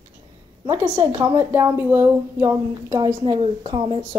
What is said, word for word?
Like I said, comment down below. Y'all guys never comment, so